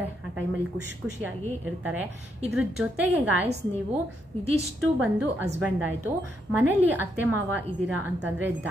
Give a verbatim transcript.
ಆ ಟೈಮಲ್ಲಿ ಖುಷಿ ಖುಷಿಯಾಗಿ ಇರ್ತಾರೆ. ಇದ್ರ ಜೊತೆಗೆ ಗಾಯ್ಸ್ ನೀವು ಇದಿಷ್ಟು ಬಂದು ಹಸ್ಬೆಂಡ್ ಆಯಿತು. ಮನೇಲಿ ಅತ್ತೆ ಮಾವ ಇದ್ದೀರಾ ಅಂತಂದರೆ